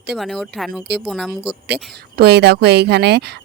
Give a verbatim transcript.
মানে ওর ঠানুকে প্রণাম করতে। তো এই দেখো এইখানে